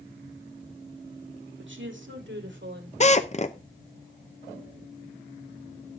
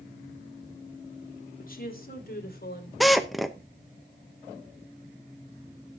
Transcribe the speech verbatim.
But she is so dutiful and